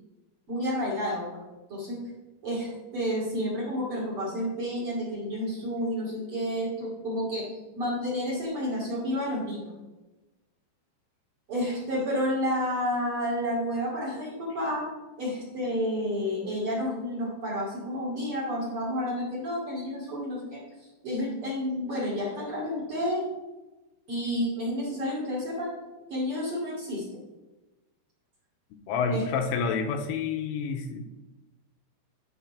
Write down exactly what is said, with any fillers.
muy arraigado, pues. Entonces, este, siempre como que los papás se empeñan de que el niño es Jesús y no sé qué, esto, como que mantener esa imaginación viva a los niños. Este, pero la, la nueva pareja de mi papá, este, ella nos, nos paró así como un día cuando estábamos hablando de que no, que el niño es Jesús y no sé qué. Y dijo, el- bueno, ya están grandes ustedes y es necesario que ustedes sepan que el niño Jesús no existe. Wow, o sea, Es, se lo dijo así